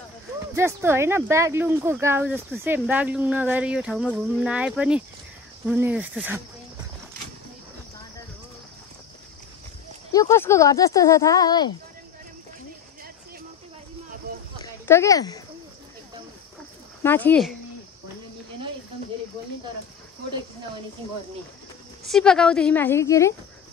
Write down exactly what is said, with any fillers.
जस्तो होइन बागलुङको गाउँ जस्तो सेम बागलुङ नगएर यो ठाउँमा घुम्न आए पनि हुने जस्तो छ। यो कसको घर जस्तो छ थाहा है त के माथि सिपा गाउँदेखि माथि के अरे